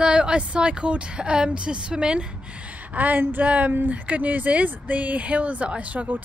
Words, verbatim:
So I cycled um, to swim in, and um, good news is the hills that I struggled